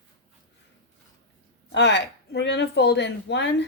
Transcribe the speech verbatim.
All right, we're gonna fold in one